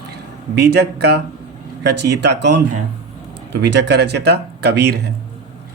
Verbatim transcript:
बीजक का रचयिता कौन है? तो बीजक का रचयिता कबीर है।